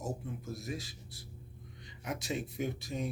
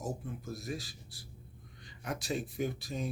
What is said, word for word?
open positions. I take fifteen